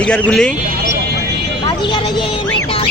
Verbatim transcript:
বাজিগারগুলি